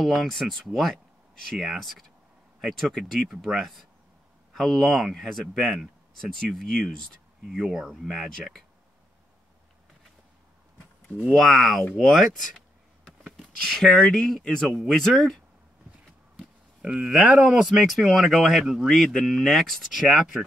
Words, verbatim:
How long since what? She asked. I took a deep breath. How long has it been since you've used your magic? Wow, what? Charity is a wizard? That almost makes me want to go ahead and read the next chapter